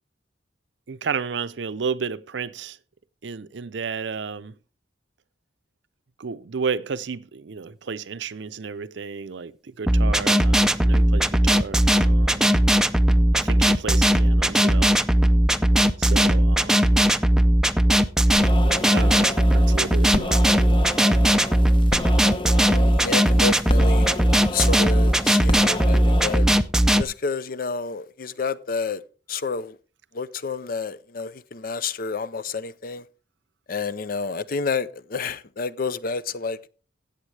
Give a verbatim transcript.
It kind of reminds me a little bit of Prince in in that um go- the way because he you know he plays instruments and everything like the guitar. Uh, you know, he plays guitar. Um, I think he plays piano as well. So um, kind of like Prince a little bit as well. Yeah, I can definitely sort of see how that could work. Just because you know he's got that sort of look to him that you know he can master almost anything, and you know I think that that goes back to like